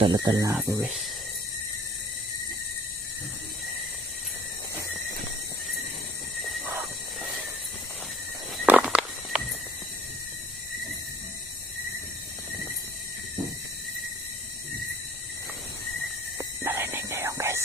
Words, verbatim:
Tal-tal na ako guys.